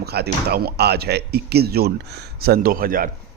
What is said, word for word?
दिखा देता हूँ। आज है इक्कीस जून सन दो हज़ार